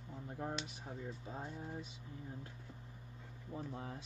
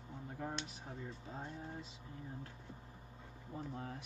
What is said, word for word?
Juan Lagares, Javier Baez, and one last